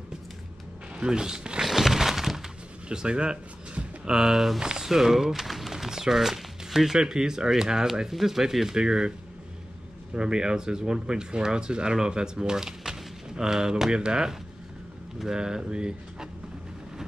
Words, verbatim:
Let me just, just like that. Um, so, let's start. Freeze-dried peas, I already have. I think this might be a bigger, I don't know how many ounces, one point four ounces. I don't know if that's more. Uh, but we have that. That we